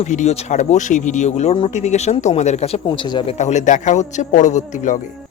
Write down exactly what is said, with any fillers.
Video ছাড়বো সেই ভিডিওগুলোর notification তোমাদের কাছে পৌঁছে যাবে। তাহলে দেখা হচ্ছে পরবর্তী ব্লগে।